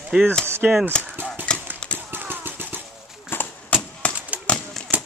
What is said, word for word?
These skins.